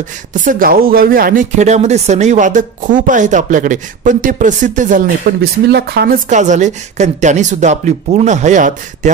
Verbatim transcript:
तसं गावोगावी अनेक खेड्यामध्ये सनई वादक खूप आहेत आपल्याकडे, पण ते प्रसिद्ध झाले नाही. पण बिस्मिल्ला खानच का झाले? कारण त्यांनी सुद्धा आपली पूर्ण हयात त्या